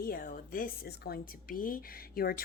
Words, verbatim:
This is going to be your